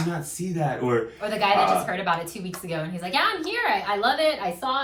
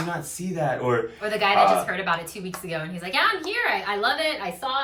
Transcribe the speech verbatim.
not see that, or or the guy that uh, just heard about it two weeks ago and he's like, yeah, I'm here, I, I love it, I saw